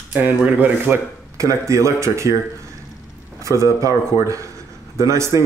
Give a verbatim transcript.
And we're gonna go ahead and collect, connect the electric here for the power cord. The nice thing